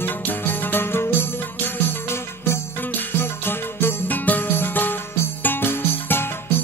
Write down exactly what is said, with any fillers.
(no speech)